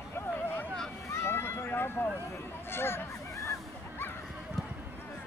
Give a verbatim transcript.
Vamos a